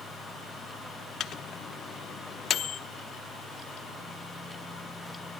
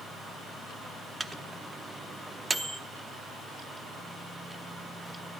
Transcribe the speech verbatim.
(no speech)